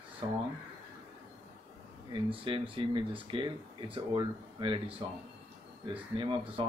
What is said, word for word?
song in same C major scale. It's an old melody song. This name of the song